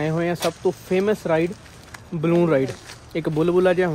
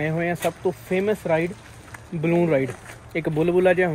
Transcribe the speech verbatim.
ਆਏ ਹੋਏ ਆ ਸਭ ਤੋਂ ਫੇਮਸ ਰਾਈਡ ਬਲੂਨ ਰਾਈਡ। ਇੱਕ ਬੁਲਬੁਲਾ ਜਿਹਾ